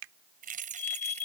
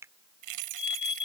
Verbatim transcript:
(no speech)